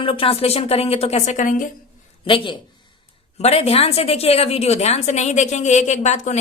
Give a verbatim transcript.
हम लोग ट्रांसलेशन करेंगे तो कैसे करेंगे, देखिए बड़े ध्यान से देखिएगा वीडियो, ध्यान से नहीं देखेंगे एक एक बात को नहीं